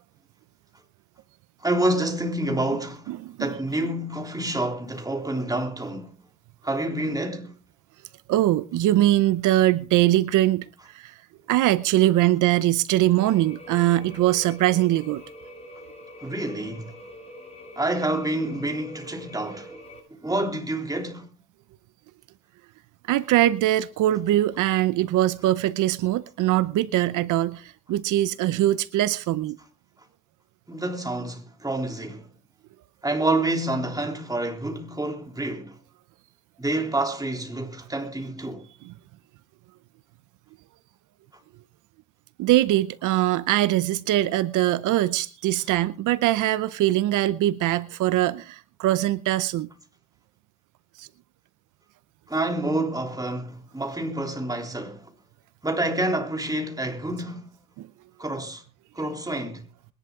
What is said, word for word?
I was just thinking about that new coffee shop that opened downtown. Have you been it? Oh, you mean the Daily Grind? I actually went there yesterday morning. Uh, it was surprisingly good. Really? I have been meaning to check it out. What did you get? I tried their cold brew and it was perfectly smooth, not bitter at all, which is a huge plus for me. That sounds promising. I'm always on the hunt for a good cold brew. Their pastries looked tempting too. They did. Uh, I resisted at the urge this time, but I have a feeling I'll be back for a croissant soon. I'm more of a muffin person myself, but I can appreciate a good cross, croissant.